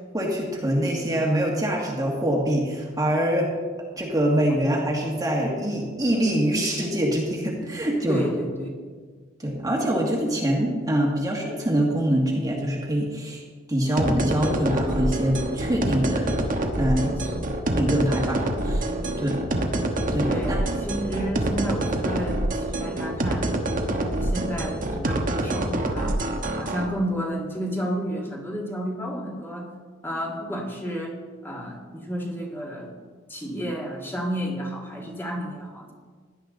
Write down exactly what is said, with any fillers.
会去囤那些没有价值的货币，而这个美元还是在屹屹立于世界之巅。就对对对对，而且我觉得钱，嗯、比较深层的功能之一啊，就是可以抵消我们的焦虑啊和一些不确定的，嗯、理论派吧。对对，对，但其实现在我觉得大家看，现在的生活啊，好像更多的这个焦虑，很多的焦虑，包括很多呃，不管是呃，你说是这个企业、商业也好，还是家庭也好。